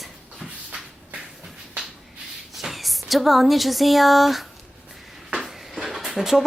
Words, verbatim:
예스. 줘봐, 언니 주세요. 줘봐.